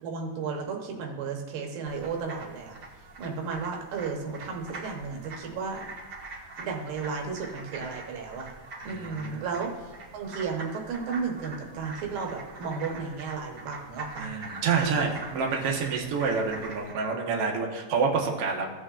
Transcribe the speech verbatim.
ระวังตัวแล้วก็คิดเหมือน worst case scenario ตลอดเลยอะเหมือนประมาณว่าเออสมมติทำสักอย่างหนึ่งจะคิดว่าอย่างเลวร้ายที่สุดมันคืออะไรไปแล้วอะอืมแล้วบางทีมันก็ก้งก้งหนึ่งเกินกับการที่เราแบบมองโลกในแง่ร้ายบ้างเนาะใช่ใช่เราเป็น pessimist ด้วยเราเป็นคนมองโลกในแง่ร้ายด้วยเพราะว่าประสบการณ์เรา